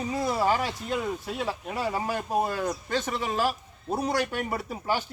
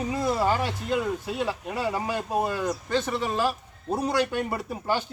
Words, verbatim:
இன்னும் ஆராய்ச்சிகள் செய்யலை. ஏன்னா நம்ம இப்போ பேசுகிறதெல்லாம் ஒரு முறை பயன்படுத்தும் பிளாஸ்டிக்